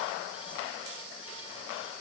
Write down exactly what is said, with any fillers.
(no speech)